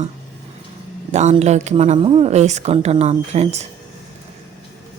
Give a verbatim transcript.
దానిలోకి మనము వేసుకుంటున్నాను ఫ్రెండ్స్.